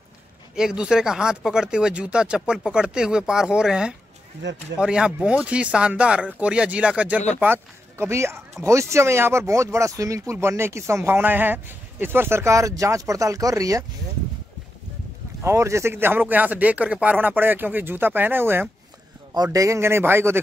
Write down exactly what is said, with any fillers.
एक दूसरे का हाथ पकड़ते हुए, जूता चप्पल पकड़ते हुए पार हो रहे हैं। और यहाँ बहुत ही शानदार कोरिया जिला का जलप्रपात, कभी भविष्य में यहाँ पर बहुत बड़ा स्विमिंग पूल बनने की संभावनाएं हैं। इस पर सरकार जांच पड़ताल कर रही है। और जैसे कि हम लोग को यहाँ से देख करके पार होना पड़ेगा क्योंकि जूता पहने हुए हैं और डेगेंगे नहीं। भाई को